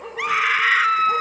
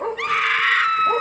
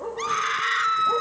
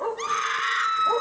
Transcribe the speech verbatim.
(no speech)